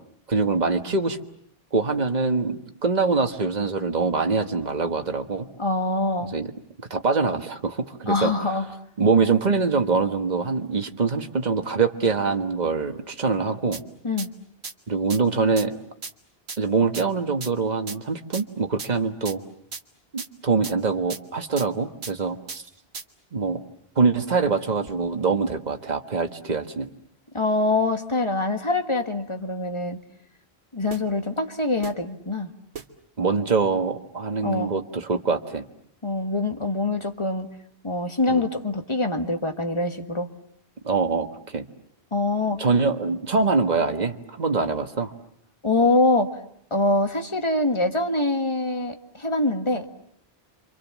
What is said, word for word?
근육을 많이 키우고 싶고 하면은 끝나고 나서 유산소를 너무 많이 하진 말라고 하더라고. 그래서 어, 이제 그 다 빠져나간다고. 그래서 몸이 좀 풀리는 정도 어느 정도 한 이십 분, 삼십 분 정도 가볍게 하는 걸 추천을 하고 음. 그리고 운동 전에 이제 몸을 깨우는 정도로 한 삼십 분? 뭐 그렇게 하면 또 도움이 된다고 하시더라고. 그래서 뭐 본인 스타일에 맞춰가지고 넣으면 될 것 같아. 앞에 할지 뒤에 할지는. 어, 스타일은 나는 살을 빼야 되니까 그러면은 유산소를 좀 빡세게 해야 되겠구나. 먼저 하는 어, 것도 좋을 것 같아. 어, 몸, 어, 몸을 조금, 어, 심장도 음. 조금 더 뛰게 만들고 약간 이런 식으로. 어, 어, 그렇게. 어, 전혀 처음 하는 거야, 아예? 한 번도 안 해봤어? 어, 어, 사실은 예전에 해봤는데